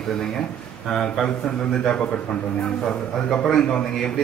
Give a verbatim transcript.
இருந்தீங்க கலெக்ஷன்ல இருந்து ஜாப்பா கட் பண்ணிட்டு வந்தீங்க. ஸோ அதுக்கப்புறம் இங்கே வந்தீங்க எப்படி